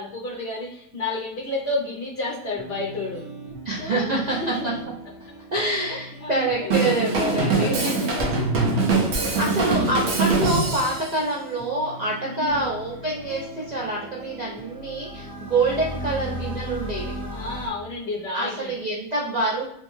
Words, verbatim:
అనుకోకూడదు కానీ నాలుగింటికి గిన్నె చేస్తాడు బయటోడు. కరెక్ట్ కదండి. అసలు అప్పట్లో పాతకాలంలో అటక ఓపెన్ చేస్తే చాలా అటక మీద అన్ని గోల్డెన్ కలర్ గిన్నెలు ఉండేవి. అవునండి, అసలు ఎంత బరువు